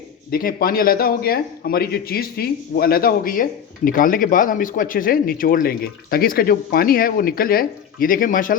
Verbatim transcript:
देखें पानी अलहदा हो गया है, हमारी जो चीज़ थी वो अलहदा हो गई है। निकालने के बाद हम इसको अच्छे से निचोड़ लेंगे ताकि इसका जो पानी है वो निकल जाए। ये देखें माशाल्लाह